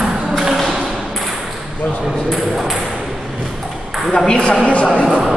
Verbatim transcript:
Venga, piensa, piensa, piensa.